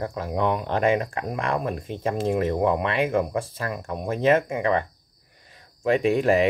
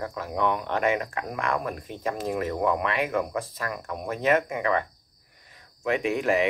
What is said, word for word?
rất là ngon. Ở đây nó cảnh báo mình khi châm nhiên liệu vào máy gồm có xăng cộng với nhớt nha các bạn. Với tỷ lệ